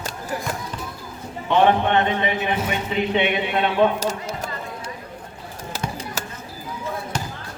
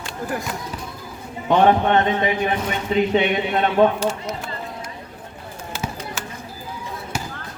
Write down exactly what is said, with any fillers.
Oras pa natin thirty-one point three seconds na lang po.